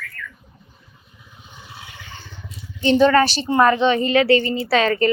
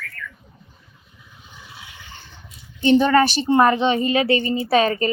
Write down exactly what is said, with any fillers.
इंदोर नाशिक मार्ग अहिल्यादेवींनी तयार केला